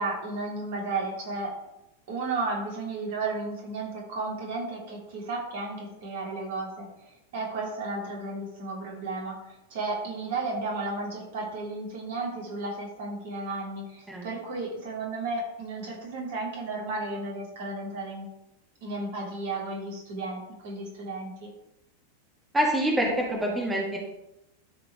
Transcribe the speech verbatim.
In ogni materia, cioè uno ha bisogno di trovare un insegnante competente e che ti sappia anche spiegare le cose. E questo è un altro grandissimo problema. Cioè in Italia abbiamo la maggior parte degli insegnanti sulla sessantina d'anni, Eh. per cui secondo me in un certo senso è anche normale che non riescano ad entrare in, in empatia con gli studenti, con gli studenti. Ma sì, perché probabilmente